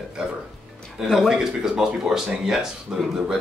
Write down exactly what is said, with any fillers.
ever. And now I what? think it's because most people are saying yes. The, the red